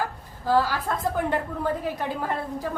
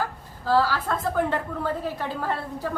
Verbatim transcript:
असं असं पंढरपूरमध्ये कैकाडी महाराजांच्या